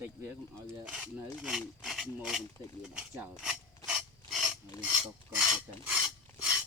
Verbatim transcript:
tịch về cũng ở giờ nấy thì mồi cũng tịch về bắt chảo rồi cọc cọc cái